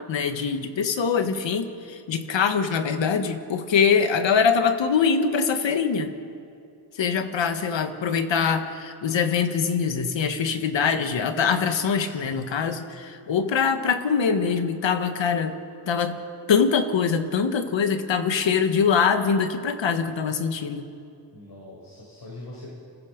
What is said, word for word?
né, de, de pessoas, enfim, de carros, na verdade, porque a galera tava tudo indo para essa feirinha. Seja para, sei lá, aproveitar os eventozinhos, assim, as festividades, atrações, né, no caso, ou para para comer mesmo. E tava, cara, tava tanta coisa, tanta coisa que tava o cheiro de lá vindo aqui para casa que eu tava sentindo. Nossa, só de você